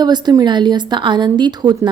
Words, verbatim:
वस्तू मिळाली असता आनंदित होत नाही.